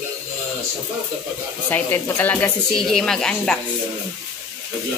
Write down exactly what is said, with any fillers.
Excited po talaga si C J mag-unbox.